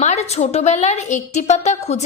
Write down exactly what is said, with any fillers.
আমার ছোটবেলার একটি পাতা খুঁজে